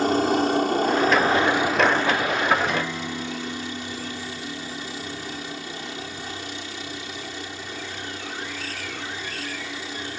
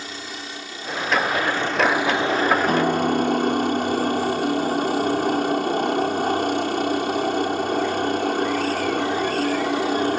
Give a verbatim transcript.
(no speech)